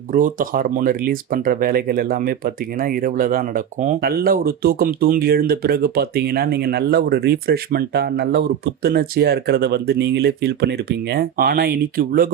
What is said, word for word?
growth ஹார்மோனை release பண்ற வேலைகள் எல்லாமே பாத்தீங்கன்னா இரவுல தான் நடக்கும். நல்ல ஒரு தூக்கம் தூங்கி எழுந்த பிறகு பாத்தீங்கன்னா நீங்க நல்ல ஒரு ரீஃப்ரெஷ்மெண்டா நல்ல ஒரு புத்துணர்ச்சியா இருக்கிறத வந்து நீங்களே ஃபீல் பண்ணிருப்பீங்க. ஆனா இன்னைக்கு உலகம்